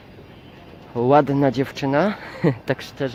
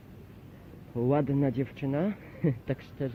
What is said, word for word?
Ładna dziewczyna, tak szczerze.